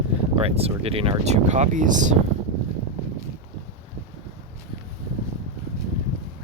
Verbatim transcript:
Alright, so we're getting our two copies.